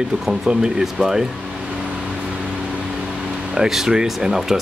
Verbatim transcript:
To confirm it is by X-rays and ultrasound.